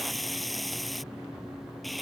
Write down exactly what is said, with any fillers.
(no speech)